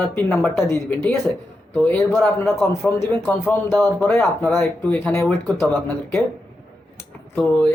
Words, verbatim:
Pin নাম্বারটা দিয়ে দিবেন, ঠিক আছে। তো এরপর আপনারা কনফার্ম দিবেন, কনফার্ম দেওয়ার পরে আপনারা একটু এখানে ওয়েট করতে হবে আপনাদেরকে। তো